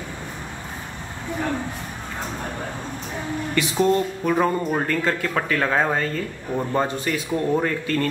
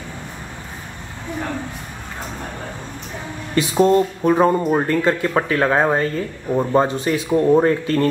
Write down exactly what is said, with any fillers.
इसको full round moulding करके पट्टी लगाया हुआ है ये, और बाजू से इसको और एक तीन